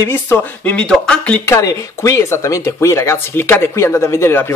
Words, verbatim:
visto, vi invito a cliccare qui, esattamente qui ragazzi, cliccate qui, andate a vedere la prima